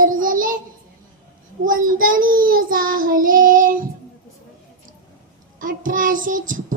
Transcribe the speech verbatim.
गरजले वंदनीय जाहले अठराशे